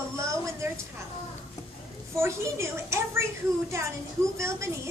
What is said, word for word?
low in their talent. For he knew every who down in Whoville beneath